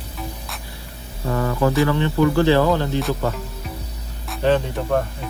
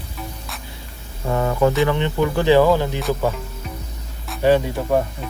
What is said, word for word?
Uh, konti lang yung full gold eh. Oh, nandito pa. Ayan, dito pa.